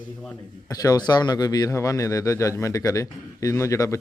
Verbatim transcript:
ਹਵਾਨੇ ਦੀ। ਅੱਛਾ, ਉਸ ਹਿਸਾਬ ਨਾਲ ਕੋਈ ਵੀਰ ਹਵਾਨੇ ਦੇ ਤੇ ਜੱਜਮੈਂਟ ਕਰੇ ਇਹਨੂੰ ਜਿਹੜਾ